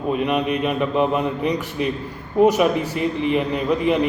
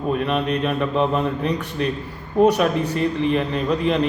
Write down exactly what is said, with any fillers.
ਭੋਜਨਾਂ ਦੇ ਜਾਂ ਡੱਬਾ ਬੰਦ ਡਰਿੰਕਸ ਦੇ, ਉਹ ਸਾਡੀ ਸਿਹਤ ਲਈ ਇੰਨੇ ਵਧੀਆ ਨਹੀਂ।